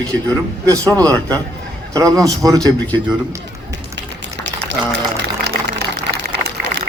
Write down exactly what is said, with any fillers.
Tebrik ediyorum ve son olarak da Trabzonspor'u tebrik ediyorum. Ee,